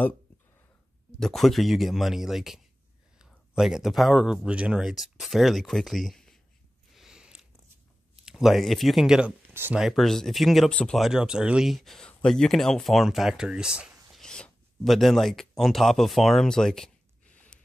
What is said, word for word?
the quicker you get money. Like, like the power regenerates fairly quickly. Like, if you can get up snipers, if you can get up supply drops early, like, you can out farm factories. But then, like, on top of farms, like,